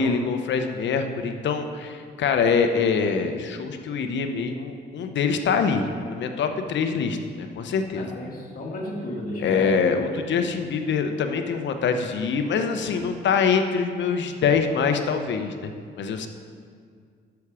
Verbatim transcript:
ligou o Fred Mercury. Então, cara, é, é shows que eu iria mesmo. Um deles tá ali, no meu top três lista, né? Com certeza. Ah, isso. Sombra de dúvida. É, o do Justin Bieber eu também tenho vontade de ir, mas assim, não tá entre os meus dez mais, talvez, né? Mas eu